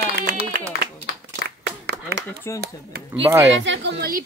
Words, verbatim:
Este chonce, pero. Quisiera ser como